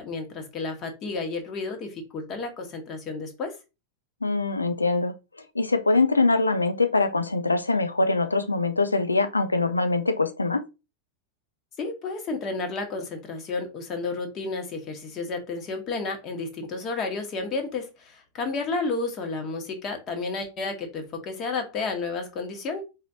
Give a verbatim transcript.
mientras que la fatiga y el ruido dificultan la concentración después. Mm, entiendo. ¿Y se puede entrenar la mente para concentrarse mejor en otros momentos del día, aunque normalmente cueste más? Sí, puedes entrenar la concentración usando rutinas y ejercicios de atención plena en distintos horarios y ambientes. Cambiar la luz o la música también ayuda a que tu enfoque se adapte a nuevas condiciones.